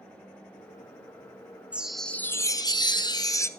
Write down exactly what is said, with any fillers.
(no speech)